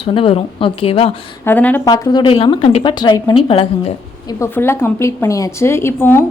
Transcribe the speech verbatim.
வந்து வரும். ஓகேவா? அதனால் பார்க்குறதோடு இல்லாமல் கண்டிப்பாக ட்ரை பண்ணி பழகுங்க. இப்போ ஃபுல்லாக கம்ப்ளீட் பண்ணியாச்சு. இப்போ